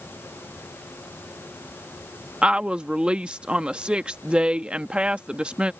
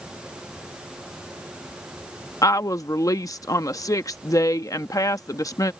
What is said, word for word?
I was released on the sixth day and passed the dispensary